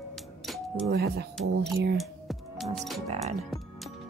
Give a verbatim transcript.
Ooh, it has a hole here. That's too bad.